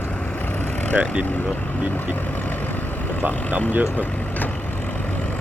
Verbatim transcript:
แกะดินเนาะดินติดกระบะน้ำเยอะครับ